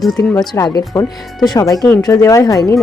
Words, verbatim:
দু তিন বছর আগের ফোন, তো সবাইকে ইন্ট্রো দেওয়াই হয়নি।